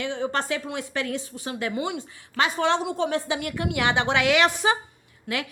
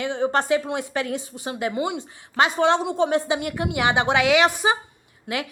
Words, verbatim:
Eu passei por uma experiência expulsando demônios, mas foi logo no começo da minha caminhada. Agora essa, né,